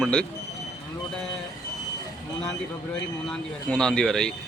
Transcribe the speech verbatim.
ഉണ്ട്. മൂന്നാം തീയതി ഫെബ്രുവരി മൂന്നാം തീയതി വരെ മൂന്നാം തീയതി വരെ